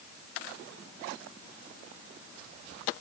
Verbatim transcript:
(no speech)